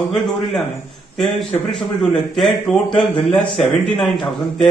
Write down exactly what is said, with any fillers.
दवरिल्ले हांवें ते सेपरेट सेपरेट दवरले ते टोटल धरल्यार सेव्हन्टी नायन थावजंड ते